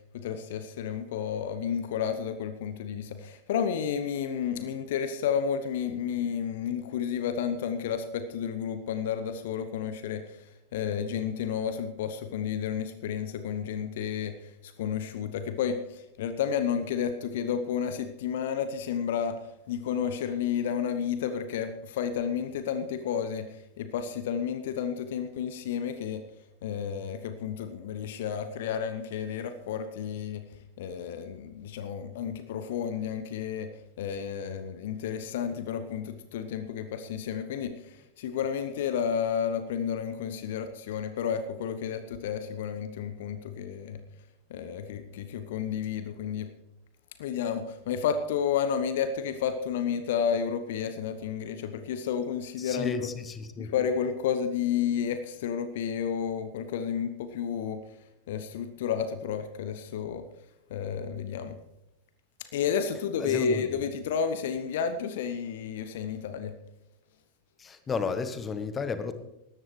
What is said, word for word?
potresti essere un po' vincolato da quel punto di vista. Però mi, mi- mi interessava molto, mi, mi, mi incuriosiva tanto anche l'aspetto del gruppo, andare da solo, conoscere eh, gente nuova sul posto, condividere un'esperienza con gente sconosciuta, che poi in realtà mi hanno anche detto che dopo una settimana ti sembra di conoscerli da una vita perché fai talmente tante cose e passi talmente tanto tempo insieme che, eh, che appunto riesci a creare anche dei rapporti, eh, diciamo, anche profondi, anche eh, interessanti per appunto tutto il tempo che passi insieme. Quindi sicuramente la, la prenderò in considerazione, però ecco, quello che hai detto te è sicuramente un punto che, eh, che, che- che condivido, quindi vediamo. Ma hai fatto, ah no, mi hai detto che hai fatto una meta europea, sei andato in Grecia, perché io stavo Sì, considerando sì, sì, di sì. fare qualcosa di extraeuropeo, qualcosa di un po' più eh, strutturato, però ecco, adesso eh, vediamo. E adesso tu Beh, secondo dove, dove ti trovi? Sei in viaggio o sei, o sei in Italia? No, no, adesso sono in Italia, però